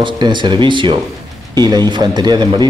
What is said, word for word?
en servicio y la Infantería de Marina